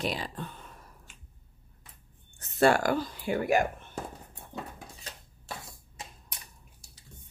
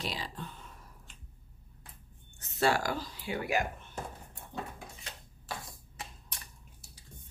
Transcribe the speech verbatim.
second. So here we go.